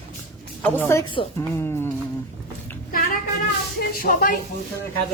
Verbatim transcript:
অবস্থা দেখছো? কারা কারা আছেন সবাই